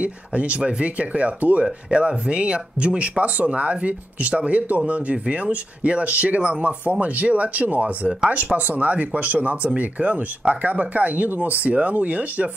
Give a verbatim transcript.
a gente vai ver que a criatura ela vem de uma espaçonave que estava retornando de Vênus e ela chega numa forma gelatinosa. A espaçonave com astronautas americanos acaba caindo no oceano e antes de